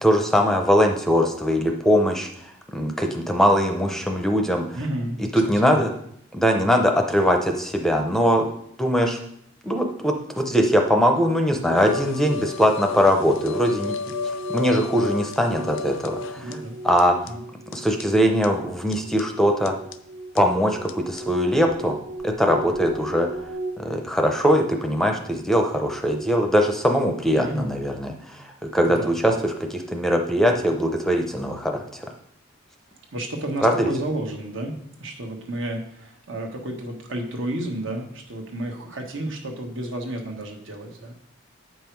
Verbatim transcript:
То же самое волонтерство или помощь каким-то малоимущим людям. Mm-hmm. И тут не надо, да, не надо отрывать от себя, но думаешь, ну вот, вот, вот здесь я помогу, ну не знаю, один день бесплатно поработаю, вроде не, мне же хуже не станет от этого. А с точки зрения внести что-то, помочь какую-то свою лепту, это работает уже э, хорошо, и ты понимаешь, ты сделал хорошее дело, даже самому приятно, наверное, когда ты участвуешь в каких-то мероприятиях благотворительного характера. Вот что-то в нас заложено, да? Что вот мы какой-то вот альтруизм, да, что вот мы хотим что-то безвозмездно даже делать, да.